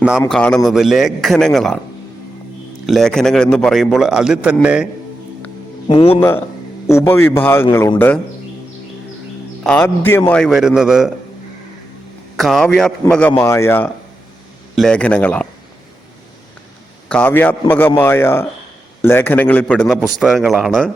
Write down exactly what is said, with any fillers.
നാം കാണുന്നത് ലേഖനങ്ങളാണ്. ലേഖനങ്ങൾ എന്ന് പറയുമ്പോൾ അതിൽ തന്നെ മൂന്ന് ഉപവിഭാഗങ്ങളുണ്ട്. ആദ്യമായി വരുന്നത് കാവ്യാത്മകമായ ലേഖനങ്ങളാണ്. കാവ്യാത്മകമായ ലേഖനങ്ങളിൽ പെടുന്ന പുസ്തകങ്ങളാണ്